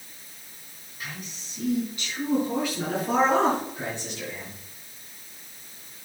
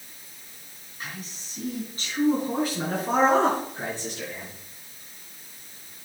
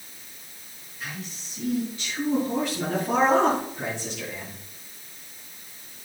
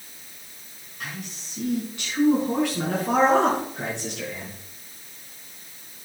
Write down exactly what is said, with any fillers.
"I see two horsemen afar off," cried Sister Anne.